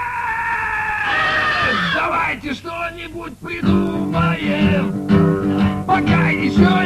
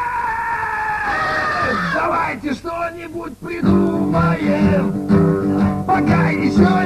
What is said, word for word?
Давайте что-нибудь придумаем, пока еще